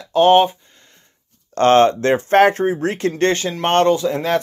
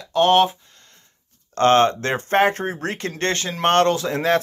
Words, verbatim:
off uh, their factory reconditioned models, and that's